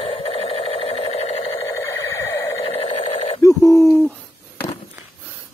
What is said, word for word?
Juhu!